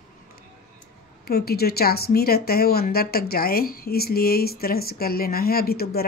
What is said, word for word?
क्योंकि जो चाशनी रहता है वो अंदर तक जाए, इसलिए इस तरह से कर लेना है। अभी तो गर्म